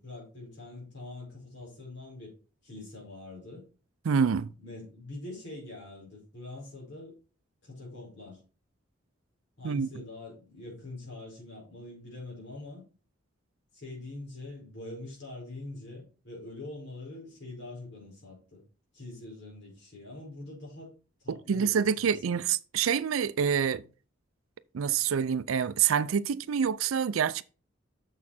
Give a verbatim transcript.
bıraktığı bir tane tamamen kafa taslarından bir kilise vardı. Hmm. Ve bir de şey geldi. Fransa'da katakomplar. Hmm. Hangisiyle daha yakın çağrışım yapmalıyım bilemedim ama şey deyince, boyamışlar deyince ve ölü olmaları şeyi daha çok anımsattı. Kilise üzerindeki şeyi. Ama burada daha O tatlı bir kilisedeki kilise. ins- şey mi, e, nasıl söyleyeyim, e, sentetik mi yoksa gerçek?